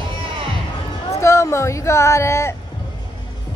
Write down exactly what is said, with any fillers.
Let's go, Mo. You got it.